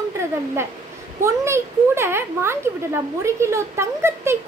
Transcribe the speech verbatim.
பொன்னை கூட வாங்கி விடலாம். ஒரு கிலோ தங்கத்தை